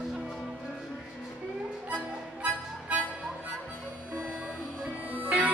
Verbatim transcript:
(no speech)